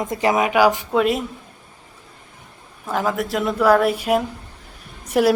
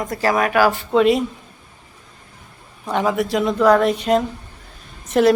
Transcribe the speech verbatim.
তো ক্যামেরাটা অফ করি। আমাদের জন্য দোয়া রাখেন। ছেলে